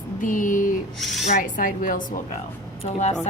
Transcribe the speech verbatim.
the right side wheels will go. The Keep left going.